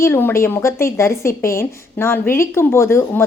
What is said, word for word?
உம்முடைய முகத்தை தரிசிப்பேன். நான் விழிக்கும் போது உமது